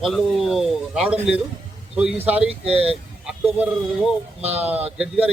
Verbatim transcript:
వాళ్ళు రావడం లేదు. సో ఈసారి అక్టోబర్లో మా జడ్జి గారు